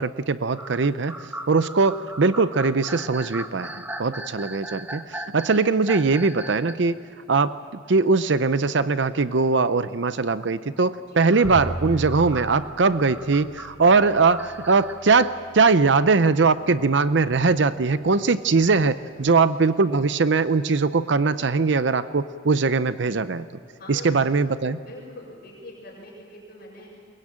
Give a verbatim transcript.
प्रकृति के बहुत करीब हैं और उसको बिल्कुल करीबी से समझ भी पाए हैं। बहुत अच्छा लगा ये जान के। अच्छा लेकिन मुझे ये भी बताएँ ना कि आप कि उस जगह में जैसे आपने कहा कि गोवा और हिमाचल आप गई थी, तो पहली बार उन जगहों में आप कब गई थी? और अ अ, क्या क्या यादें हैं जो आपके दिमाग में रह जाती हैं? कौन-सी चीज़ें हैं जो आप बिल्कुल भविष्य में उन चीज़ों को करना चाहेंगी अगर आपको उस जगह में भेजा गया तो? इसके बारे में भी बताएँ। बिल्कुल, देखिए करने के लिए तो मैंने